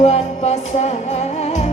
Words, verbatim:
Tuan pasang